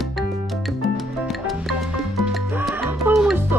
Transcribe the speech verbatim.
어우 멋있어.